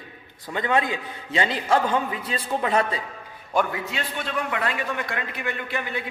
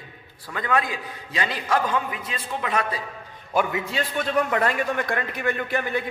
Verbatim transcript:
समझ में आ रही है? यानी अब हम वीजीएस को बढ़ाते हैं और वीजीएस को जब हम बढ़ाएंगे तो हमें करंट की वैल्यू क्या मिलेगी?